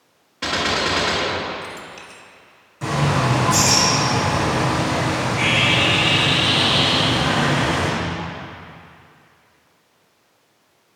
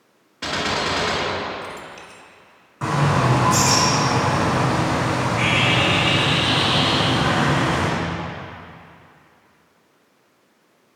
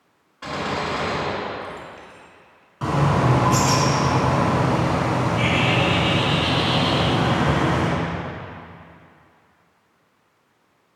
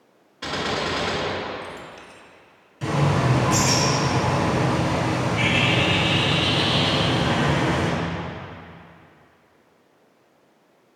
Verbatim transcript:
(no speech)